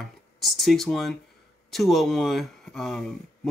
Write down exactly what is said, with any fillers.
six one two oh one. Um,